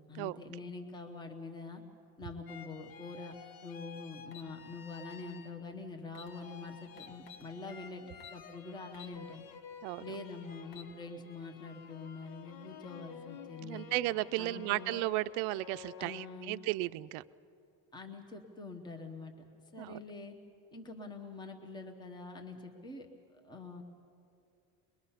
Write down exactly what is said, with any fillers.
అంతే. ఓకే. నేనింకా వాడి మీద నమ్మకం పో పోరా నువ్వు మా నువ్వు అలానే అంటావు గానీ ఇంక రావు అని మరుసటి మళ్ళా వెళ్ళేటప్పుడు కూడా అలానే అంటాను. అవును. లేదమ్మా మా ఫ్రెండ్స్ మాట్లాడుతూ ఉన్నారు. నేను కూర్చోవాల్సొచ్చింది. అంతే గదా! పిల్లలు అని మాటల్లో పడితే వాళ్ళకసలు టైమే ఆహ్, తెలీదింక. అని చెప్తూ ఉంటారనమాట. అవును. సరేలే ఇంక మనము మన పిల్లలు కదా అని చెప్పి ఆహ్